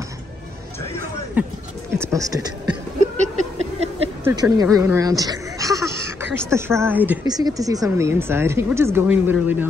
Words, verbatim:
It's busted. They're turning everyone around. Curse this ride. At least we get to see some of the inside. I think we're just going literally down